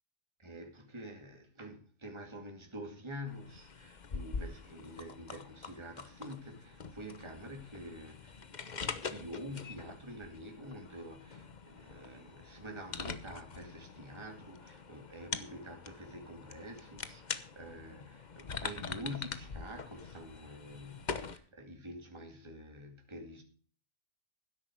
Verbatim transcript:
É porque tem, tem mais ou menos doze anos, mas ainda, ainda é considerado recente. Foi a Câmara que criou um teatro em Lamego, onde uh, semanalmente há peças de teatro, uh, é aproveitado para fazer congressos, uh, tem músicos cá, quando são uh, eventos mais uh, de cariz